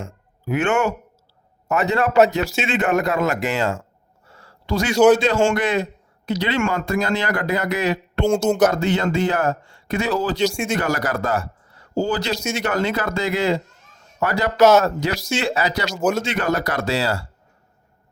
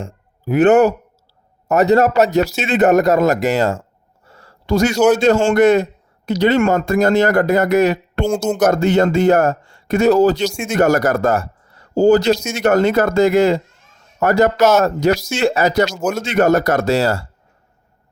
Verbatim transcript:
ਵੀਰੋ ਅੱਜ ਨਾ ਆਪਾਂ ਜਿਪਸੀ ਦੀ ਗੱਲ ਕਰਨ ਲੱਗੇ ਹਾਂ। ਤੁਸੀਂ ਸੋਚਦੇ ਹੋਵੋਗੇ ਕਿ ਜਿਹੜੀ ਮੰਤਰੀਆਂ ਦੀਆਂ ਗੱਡੀਆਂ ਅੱਗੇ ਟੂੰ ਟੂੰ ਕਰਦੀ ਜਾਂਦੀ ਆ ਕਿਤੇ ਉਹ ਜਿਪਸੀ ਦੀ ਗੱਲ ਕਰਦਾ। ਉਹ ਜਿਪਸੀ ਦੀ ਗੱਲ ਨਹੀਂ ਕਰਦੇਗੇ। ਅੱਜ ਆਪਾਂ ਜਿਪਸੀ ਐਚ ਐਫ ਬੁੱਲ ਦੀ ਗੱਲ ਕਰਦੇ ਹਾਂ।